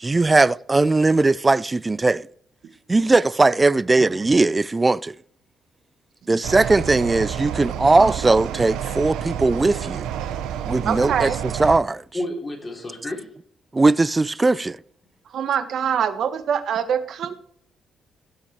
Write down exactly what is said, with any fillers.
you have unlimited flights you can take. You can take a flight every day of the year if you want to. The second thing is you can also take four people with you with no Okay. extra charge With, with the subscription. with the subscription. Oh my God. What was the other company?